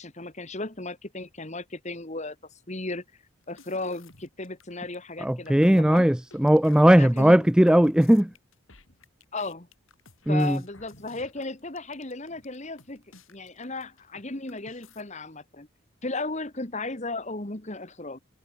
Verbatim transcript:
فما كانش بس ماركتينج، كان ماركتينج وتصوير، اخراج، كتابه سيناريو، حاجات كده اوكي كلها. نايس. مو... مواهب فكان مواهب كتير قوي. اه امم فبالظبط فهي كانت كده حاجه، لان انا كان ليا فكر، يعني انا عاجبني مجال الفن عامه. في الاول كنت عايزه او ممكن اخراج،